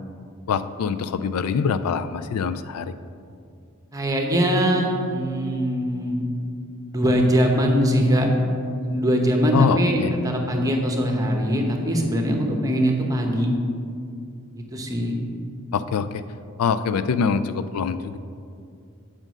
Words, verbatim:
Waktu untuk hobi baru ini berapa lama sih dalam sehari? Kayaknya, mmm, dua jaman sih, Kak. dua jaman Oh, tapi oke. antara pagi atau sore hari, tapi sebenarnya aku tuh pengennya tuh pagi. Itu sih. Oke oke. Oh, oke berarti memang cukup luang juga.